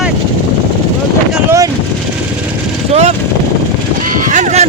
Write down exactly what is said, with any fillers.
Galon. Sok. Kan kan.